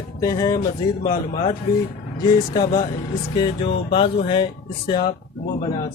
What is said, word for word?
देखते हैं मज़ीद मालूमात भी। ये इसका इसके जो बाजू हैं इससे आप वो बना